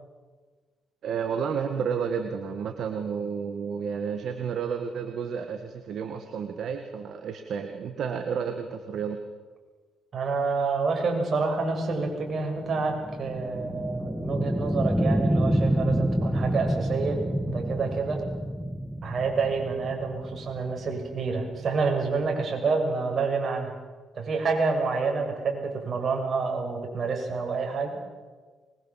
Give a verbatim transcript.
أه والله أنا بحب الرياضة جدا عامة، ويعني أنا شايف إن الرياضة ديت جزء أساسي في اليوم أصلا بتاعي، فقشطة. يعني أنت إيه رأيك أنت في الرياضة؟ أنا واخد بصراحة نفس الاتجاه بتاعك، آه، من وجهة نظرك يعني اللي هو شايفها لازم تكون حاجة أساسية، ده كده كده في حياة أي بني آدم وخصوصا الناس الكبيرة. بس إحنا بالنسبة لنا كشباب ما لا غنى عنها. أنت في حاجة معينة بتحب تتمرنها أو بتمارسها أو أي حاجة؟